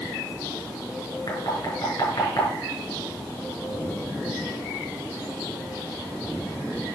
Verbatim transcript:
(no speech)